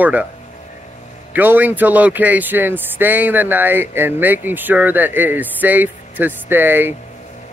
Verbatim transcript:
Florida. Going to locations, staying the night, and making sure that it is safe to stay